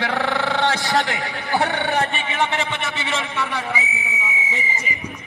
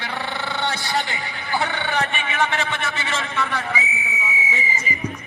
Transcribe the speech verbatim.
ਰਸ਼ਦ ਔਰ ਰਾਜੀ ਕਿਲਾ ਮੇਰੇ ਪੰਜਾਬੀ ਵੀਰੋਂ ਕਰਦਾ ਟਰਾਈ ਖੇਡ ਬਣਾ ਦੇ ਵਿੱਚ